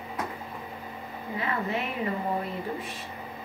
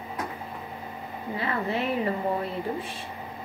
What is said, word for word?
Não, velho, moídos.